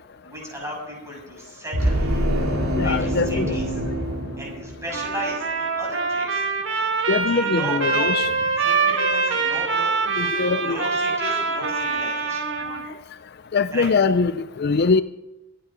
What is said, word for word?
which allowed people to settle uh, in cities and specialize in other trades. So Definitely, no blow Harish. simply we can say no blow, no cities, no civilization. Definitely, Correct? I really, really